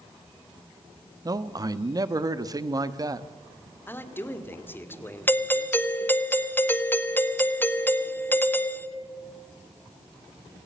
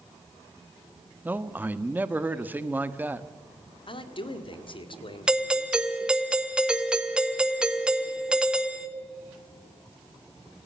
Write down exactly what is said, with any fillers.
No, I never heard a thing like that. I like doing things, he explained.